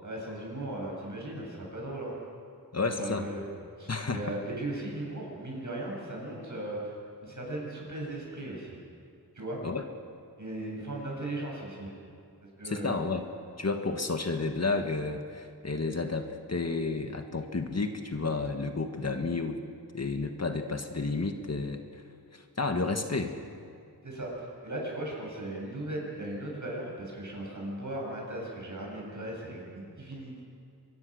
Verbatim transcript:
Ouais, sans humour, heu, tu imagines, ce serait pas drôle, hein. Ouais, c'est Enfin ça. le et heu et puis aussi l'humour, mine de rien, ça montre, heu, une certaine souplesse d'esprit aussi, tu vois? Ouais, Et une forme d'intelligence aussi. Parce c'est que ça, ouais. Tu vois, pour sortir des blagues euh, et les adapter à ton public, tu vois, le groupe d'amis ou, et ne pas dépasser des limites. et- Ah, le respect. c'est ça. Et là, tu vois, je pense qu'il y a une nouvelle il y a une autre valeur parce que je suis en train de boire ma tasse que j'ai ramenée de Grèce avec des Divinity.